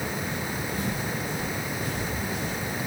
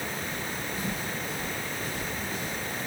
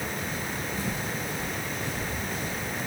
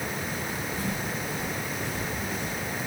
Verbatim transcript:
(no speech)